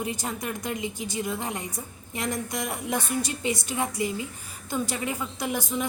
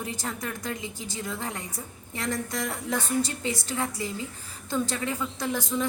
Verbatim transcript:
मोहरी छान तडतडली की जिरं घालायचं. यानंतर लसूणची पेस्ट घातली आहे मी. तुमच्याकडे फक्त लसूण